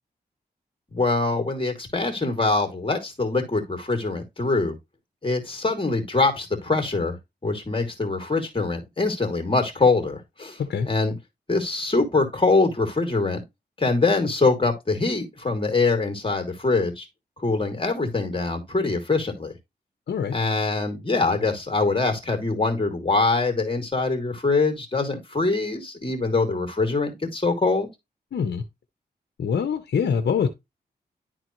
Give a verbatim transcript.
Well, when the expansion valve lets the liquid refrigerant through, it suddenly drops the pressure, which makes the refrigerant instantly much colder. Okay. And this super cold refrigerant can then soak up the heat from the air inside the fridge, cooling everything down pretty efficiently. All right. And yeah, I guess I would ask, have you wondered why the inside of your fridge doesn't freeze even though the refrigerant gets so cold? Hmm. Well, yeah, I've always